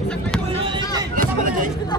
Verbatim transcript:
Isa kayo! Isa kayo!